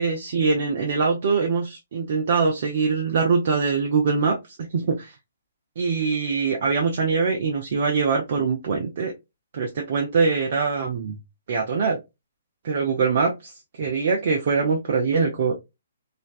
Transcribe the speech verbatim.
Eh, sí, en el, en el auto hemos intentado seguir la ruta del Google Maps y había mucha nieve y nos iba a llevar por un puente, pero este puente era mm, peatonal, pero el Google Maps quería que fuéramos por allí en el co-